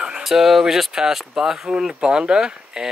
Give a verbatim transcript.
So we just passed Bahund Banda and